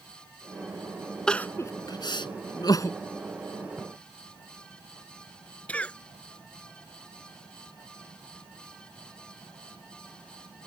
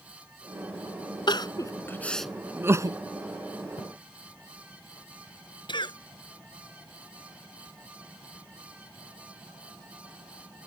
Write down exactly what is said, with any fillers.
No.